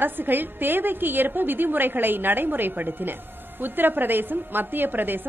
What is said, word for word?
அரசுகள் தேவைக்கு ஏற்ப விதிமுறைகளை நடைமுறைப்படுத்தின. உத்தரப்பிரதேசம், மத்திய பிரதேசம்,